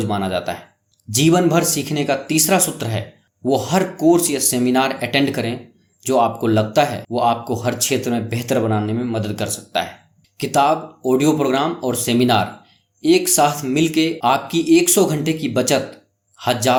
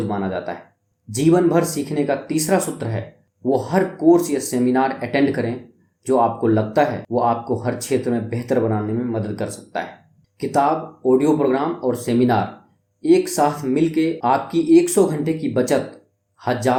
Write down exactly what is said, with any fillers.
माना जाता है। जीवन भर सीखने का तीसरा सूत्र है वो हर कोर्स या सेमिनार अटेंड करें जो आपको लगता है वो आपको हर क्षेत्र में बेहतर बनाने में मदद कर सकता है। किताब, ऑडियो प्रोग्राम और सेमिनार एक साथ मिलके आपकी सौ घंटे की बचत हजार